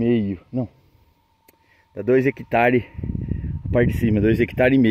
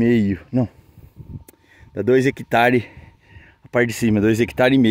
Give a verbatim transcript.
meio, não, dá dois hectares a parte de cima, dois hectares e meio.